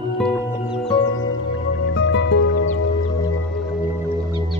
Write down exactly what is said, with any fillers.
(no speech)